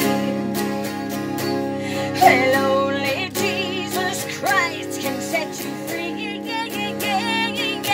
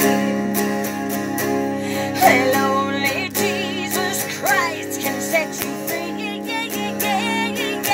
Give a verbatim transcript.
And only Jesus Christ can set you free.